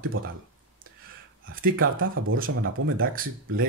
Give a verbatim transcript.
Τίποτα άλλο. Αυτή η κάρτα θα μπορούσαμε να πούμε, εντάξει, λέει